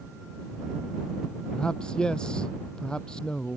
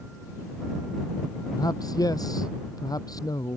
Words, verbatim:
Perhaps yes, perhaps no.